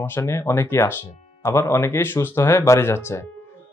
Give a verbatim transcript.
সমস্যা নিয়ে অনেকেই আসে, আবার অনেকেই সুস্থ হয়ে বাড়ি যাচ্ছে।